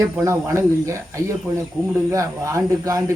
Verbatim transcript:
ஐயப்பனை வணங்குங்க, ஐயப்பனை கும்பிடுங்க. ஆண்டுக்கு ஆண்டு